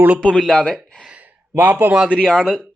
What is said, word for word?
ഉളുപ്പുമില്ലാതെ വാപ്പ മാതിരിയാണ്